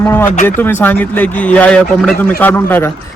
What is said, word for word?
जे तुम्ही सांगितले की या या कोंबड्या तुम्ही काढून टाका,